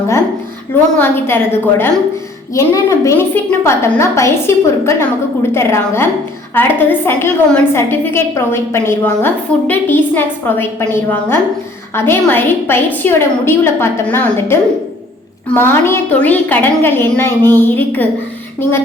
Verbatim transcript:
Loan வாங்கி தரது கூட. என்னென்ன பெனிஃபிட்னு பார்த்தோம்னா பயிற்சி பொருட்கள் நமக்கு கொடுத்துட்றாங்க. அடுத்தது சென்ட்ரல் கவர்மெண்ட் சர்டிஃபிகேட் ப்ரொவைட் பண்ணிடுவாங்க. ஃபுட்டு டீ ஸ்நாக்ஸ் ப்ரொவைட் பண்ணிடுவாங்க. அதே மாதிரி பயிற்சியோட முடிவில் பார்த்தோம்னா வந்துட்டு மானிய தொழில் கடன்கள் என்ன இருக்குது, நீங்கள்